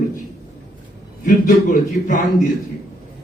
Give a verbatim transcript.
যুদ্ধ করেছি, প্রাণ দিয়েছি।